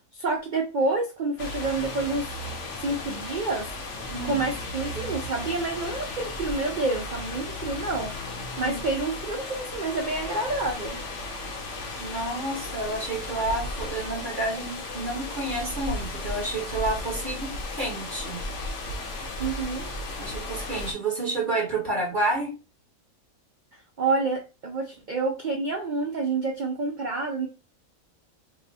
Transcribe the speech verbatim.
Só que depois, quando foi chegando depois de uns cinco dias, ficou mais friozinho, sabia? Mas não é aquele frio, meu Deus, tá muito frio, não. Mas fez um frio assim, mas é bem agradável. Nossa, eu achei que lá, eu, na verdade, não me conheço muito, então eu achei que lá fosse quente. Uhum. Achei que fosse quente. Você chegou aí pro Paraguai? Olha, eu, vou te, eu queria muito, a gente já tinha comprado